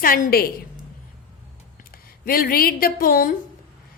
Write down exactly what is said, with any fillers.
Sunday. We'll read the poem